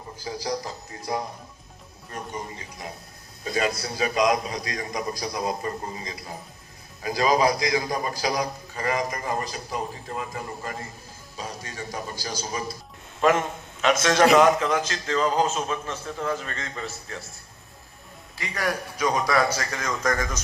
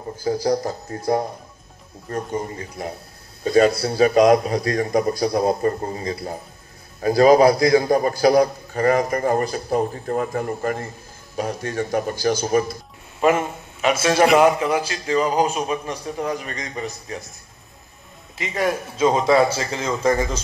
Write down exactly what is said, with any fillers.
पक्षाच्या ताकदीचा उपयोग करून घेतला, कधी अडचणीच्या काळात भारतीय जनता पक्षाचा वापर करून घेतला आणि जेव्हा भारतीय जनता पक्षाला खऱ्या अर्थाने आवश्यकता होती तेव्हा त्या लोकांनी भारतीय जनता पक्षासोबत, पण अडचणीच्या काळात कदाचित देवाभाव सोबत नसते तर आज वेगळी परिस्थिती असते. ठीक आहे, जो होता है अच्छे के लिए होता है, नहीं तो